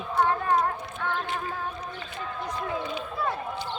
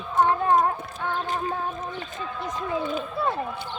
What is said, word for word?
Ara, ara, ara, sekiz menit.